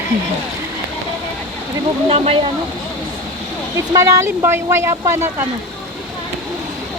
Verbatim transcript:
Remove na may ano. It's malalim boy. Way up pa na ano.